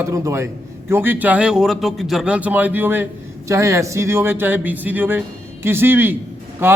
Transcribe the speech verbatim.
ਨੂੰ ਦਵਾਏ, ਕਿਉਂਕਿ ਚਾਹੇ ਔਰਤ ਤੋਂ ਜਰਨਲ ਸਮਾਜ ਦੀ ਹੋਵੇ, ਚਾਹੇ ਐਸ ਸੀ ਦੀ ਹੋਵੇ, ਚਾਹੇ ਬੀ ਸੀ ਦੀ ਹੋਵੇ, ਕਿਸੇ ਵੀ